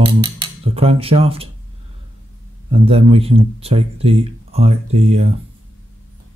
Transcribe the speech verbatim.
on the crankshaft, and then we can take the, the uh,